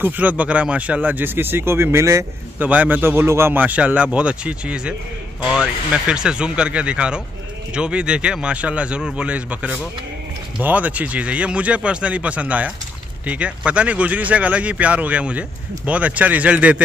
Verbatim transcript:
खूबसूरत बकरा है माशाल्लाह। जिस किसी को भी मिले तो भाई मैं तो बोलूँगा माशाल्लाह बहुत अच्छी चीज़ है। और मैं फिर से जूम करके दिखा रहा हूँ, जो भी देखे माशाल्लाह ज़रूर बोले इस बकरे को, बहुत अच्छी चीज़ है। ये मुझे पर्सनली पसंद आया, ठीक है। पता नहीं गुजरी से एक अलग ही प्यार हो गया मुझे, बहुत अच्छा रिजल्ट देते